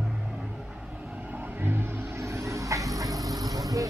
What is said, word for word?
Okay.